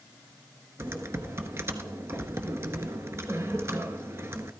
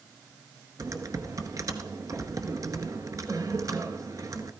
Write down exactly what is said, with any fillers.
(no speech)